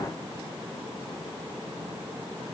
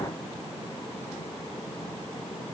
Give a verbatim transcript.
(no speech)